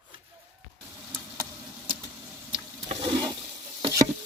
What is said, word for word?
(no speech)